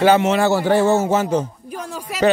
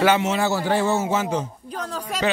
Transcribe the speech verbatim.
La mona contra Ivo, ¿con cuánto? Yo no sé. Pero